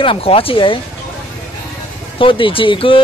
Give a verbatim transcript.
Làm khó chị ấy. Thôi thì chị cứ